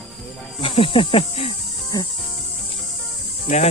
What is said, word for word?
นะ